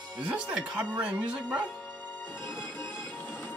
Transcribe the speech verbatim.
Is this that copyright music, bro?